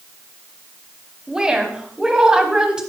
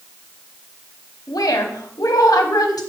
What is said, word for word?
Where? Where will I run